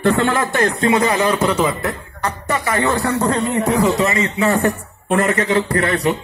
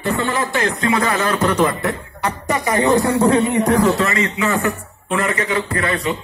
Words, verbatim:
तसं मला आता एसटी मध्ये आल्यावर परत वाटतंय. आत्ता काही वर्षांपूर्वी मी इथेच होतो आणि इथनं असंच उन्हाळक्या करत फिरायचो.